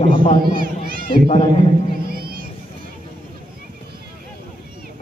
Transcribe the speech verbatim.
देख पा रहे हैं।